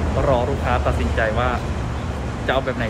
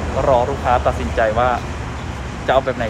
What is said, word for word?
ก็รอลูกค้าตัดสินใจว่าจะเอาแบบไหน